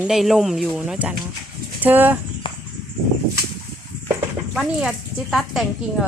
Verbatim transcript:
ได้ล่มอยู่เนาะจ้ะเนาะเธอวันนี้จิตัดแต่งจริงเหรอ